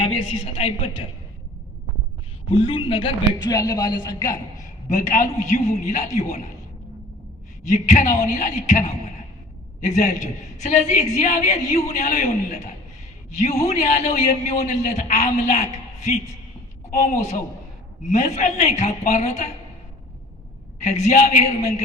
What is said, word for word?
እግዚአብሔር ሲሰጥ አይበደር። ሁሉን ነገር በእጁ ያለ ባለጸጋ ነው። በቃሉ ይሁን ይላል ይሆናል፣ ይከናወን ይላል ይከናወናል። እግዚአብሔር ልጅ ስለዚህ እግዚአብሔር ይሁን ያለው ይሆንለታል። ይሁን ያለው የሚሆንለት አምላክ ፊት ቆሞ ሰው መጸለይ ካቋረጠ ከእግዚአብሔር መንገድ